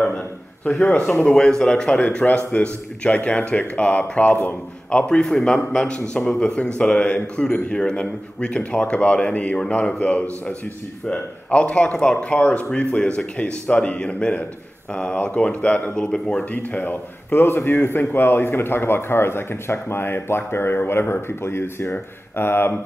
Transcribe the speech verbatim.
environment. So here are some of the ways that I try to address this gigantic uh, problem. I'll briefly mention some of the things that I included here, and then we can talk about any or none of those as you see fit. I'll talk about cars briefly as a case study in a minute. Uh, I'll go into that in a little bit more detail. For those of you who think, well, he's going to talk about cars, I can check my BlackBerry or whatever people use here. Um,